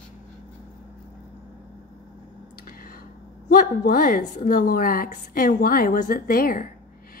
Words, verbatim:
What was the Lorax, and why was it there?